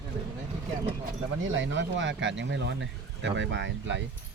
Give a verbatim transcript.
ที่แก้มแต่วันนี้ไหลน้อยเพราะว่าอากาศยังไม่ร้อนเลยแต่บ่ายๆไหล